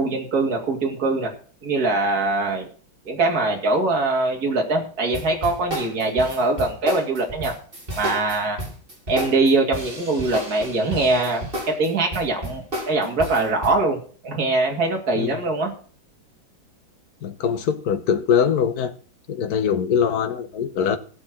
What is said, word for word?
khu dân cư nè, khu chung cư nè, cũng như là những cái mà chỗ uh, du lịch á, tại vì em thấy có có nhiều nhà dân ở gần kế bên du lịch đó nha, mà em đi vô trong những cái khu du lịch mà em vẫn nghe cái tiếng hát nó vọng, nó vọng rất là rõ luôn, em nghe em thấy nó kỳ lắm luôn á. Công suất là cực lớn luôn ha, chứ người ta dùng cái loa nó rất là lớn.